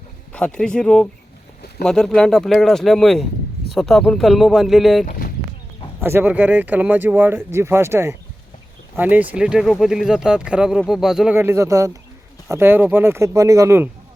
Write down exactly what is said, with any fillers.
खात्रीशीर रोप mother plant आपल्याकडे असल्यामुळे स्वतः आपण कलमं बांधलेली आहेत। अशा प्रकारे कलमाची वाढ जी फास्ट आहे आणि सिलेक्टेड रोपं दिली जातात, खराब रोपं बाजूला काढली जातात। आता या रोपांना खत पाणी घालून